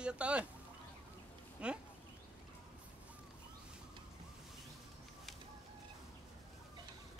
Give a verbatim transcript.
Tớ ơi. Ừ?